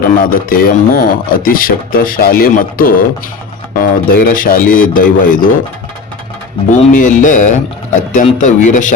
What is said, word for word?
ಪುತ್ರನಾದ ತೇಯಮ್ಮು ಅತಿ ಶಕ್ತಿಶಾಲಿ ಮತ್ತು ಧೈರ್ಯಶಾಲಿ ದೈವ. ಇದು ಭೂಮಿಯಲ್ಲೇ ಅತ್ಯಂತ ವೀರಶಾಲಿ